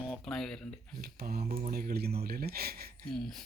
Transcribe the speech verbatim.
ഓപ്പണായി വരുന്നുണ്ട്. പാമ്പും കൂടെയൊക്കെ കളിക്കുന്ന പോലെ അല്ലേ?